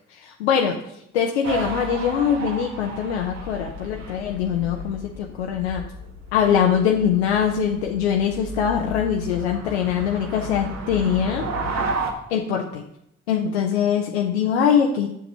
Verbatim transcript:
Bueno, entonces que llegamos allí, yo, ay, vení, ¿cuánto me vas a cobrar por la entrada? Y él dijo, no, ¿cómo se te ocurre nada? Hablamos del gimnasio, ent- yo en eso estaba re juiciosa entrenando, marica, o sea, tenía el porte. Entonces él dijo, ay, aquí